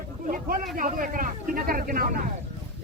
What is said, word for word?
ਤੁਸੀਂ ਖੋਲੋ ਜਾ ਦੋ ਇਕਰਾ ਕਿੰਨਾ ਕਰ ਜਨਾਉਣਾ